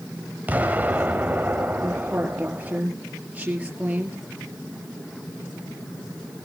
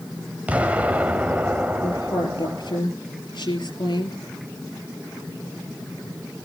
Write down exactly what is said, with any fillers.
"The heart, Doctor," she exclaimed.